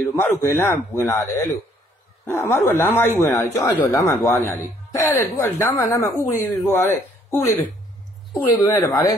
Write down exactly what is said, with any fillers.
Maru Pelam, when I do. Maru Lama, when I charge your Lama Guanali. Tell it was Lama Lama Uri, Uri, Uri, Uri,